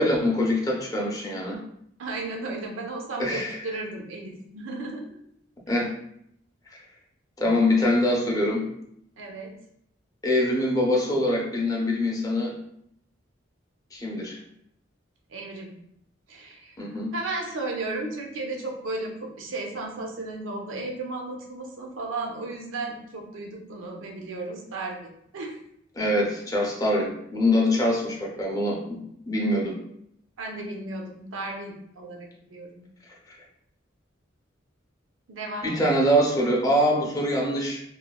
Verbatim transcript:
Öyle mi? Koca kitap çıkarmışsın yani. Aynen öyle. Ben olsam yapıştırırdım Elif. Eh, tamam, bir tane daha soruyorum. Evet. Evrimin babası olarak bilinen bilim insanı kimdir? Evrim. Hı hı. Hemen söylüyorum. Türkiye'de çok böyle po- şey sansasyonel oldu. Evrim anlatılmasın falan. O yüzden çok duyduk bunu ve biliyoruz. Darwin. Evet, Charles Darwin. Bunun da adı Charles'mış, bak ben bunu bilmiyordum. Ben de bilmiyordum. Darwin olarak biliyorum. Devam Bir tane daha ediyorum. soru. Aa, bu soru yanlış.